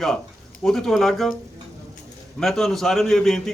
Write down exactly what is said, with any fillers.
ਉਹਦੇ ਤੋਂ ਅਲੱਗ ਮੈਂ ਤੁਹਾਨੂੰ ਸਾਰਿਆਂ ਨੂੰ ਇਹ ਬੇਨਤੀ